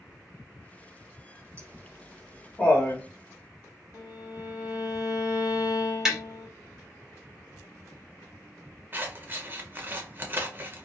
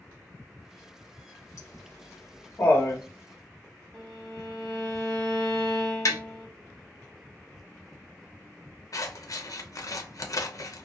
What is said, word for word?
Hi.